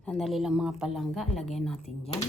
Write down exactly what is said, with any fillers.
Sandali lang mga palangga, lagyan natin dyan.